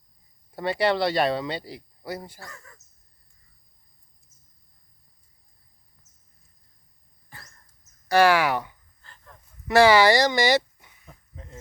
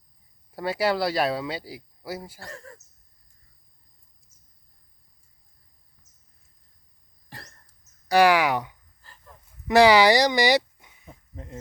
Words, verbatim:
ทำไมแก้มเราใหญ่กว่าเม็ดอีกเอ้ยไม่ใช่อ้าวไหนอะเม็ด